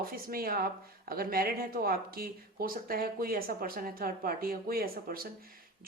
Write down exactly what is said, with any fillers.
office में या आप अगर मैरिड हैं तो आपकी हो सकता है कोई ऐसा पर्सन है थर्ड पार्टी या कोई ऐसा पर्सन